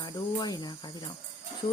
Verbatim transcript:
ด้วยนะคะพี่น้อง